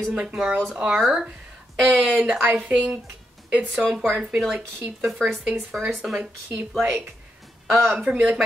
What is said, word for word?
and like morals are, and I think it's so important for me to like keep the first things first and like keep like um for me like my